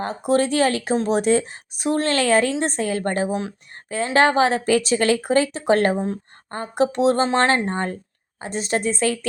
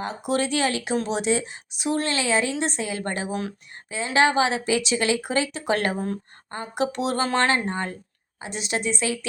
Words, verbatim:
வாக்குறுதி அளிக்கும் போது சூழ்நிலை அறிந்து செயல்படவும், விதண்டாவாத பேச்சுகளை குறைத்து கொள்ளவும் ஆக்கப்பூர்வமான நாள். அதிர்ஷ்ட திசை